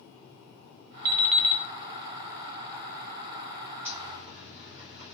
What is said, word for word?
(no speech)